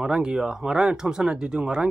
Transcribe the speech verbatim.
Orangi, Oran Thompson at the Doing